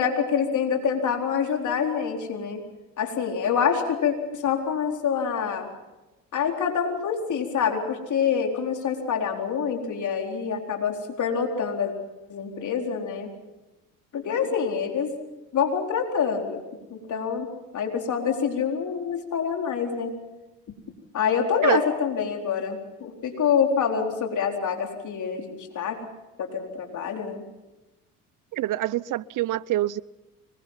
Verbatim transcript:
época que eles ainda tentavam ajudar a gente, né? Assim, eu acho que o pessoal começou a, a ir cada um por si, sabe? Porque começou a espalhar muito e aí acaba superlotando as empresas, né? Porque assim, eles vão contratando. Então, aí o pessoal decidiu não espalhar mais, né? Aí eu tô nessa também agora. Eu fico falando sobre as vagas que a gente tá, que tá tendo trabalho, né? A gente sabe que o Matheus